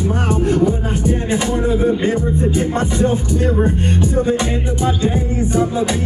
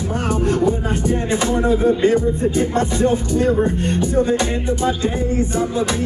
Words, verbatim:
smile when I stand in front of the mirror to get myself clearer. Till the end of my days, I'ma be